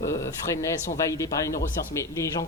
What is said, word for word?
euh, Freinet sont validés par les neurosciences, mais les gens